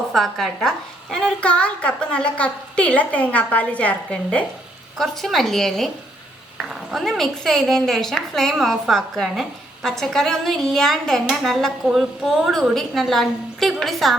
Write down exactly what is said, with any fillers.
Of ആക്കാട്ട. ഞാനൊരു കാൽ cup നല്ല കട്ടിയുള്ള തേങ്ങാപ്പാൽ ചേർക്കുന്നുണ്ട്. കുറച്ച് മല്ലിയില ഒന്ന് മിക്സ് ചെയ്തതിന് ശേഷം ഫ്ലെയിം ഓഫ് ആക്കുകയാണ്. പച്ചക്കറി ഒന്നും ഇല്ലാണ്ട് തന്നെ നല്ല കൊഴുപ്പോടുകൂടി നല്ല അടിപൊളി സാമ്പാർ